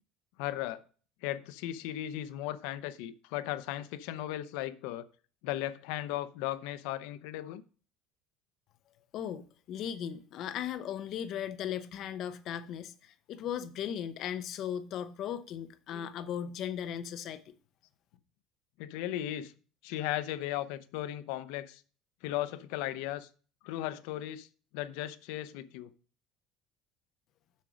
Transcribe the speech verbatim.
Her uh, Earthsea series is more fantasy, but her science fiction novels like uh, The Left Hand of Darkness are incredible. Oh, Legin. Uh, I have only read The Left Hand of Darkness. It was brilliant and so thought provoking uh, about gender and society. It really is. She has a way of exploring complex philosophical ideas through her stories that just stays with you.